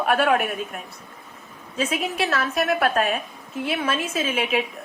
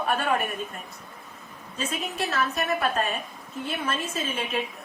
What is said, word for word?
Other ordinary crimes. जैसे कि इनके नाम से हमें पता है कि ये मनी से रिलेटेड